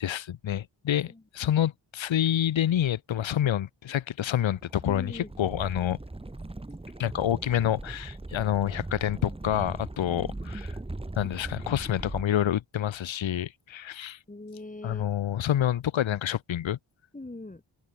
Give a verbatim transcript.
ですね。で、そのついでに、えっと、まあ、ソミョンって、さっき言ったソミョンってところに結うん。構、あの、なんか大きめの、あの、百貨店とか、あと、なんですかね、コスメとかもいろいろ売ってますし、あええの、ソミョンとかでなんかショッピングうん。